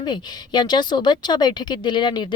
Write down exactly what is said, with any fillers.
यांच्यासोबतच्या बैठकीत दिलेल्या निर्देश